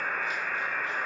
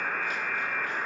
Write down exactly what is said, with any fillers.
(no speech)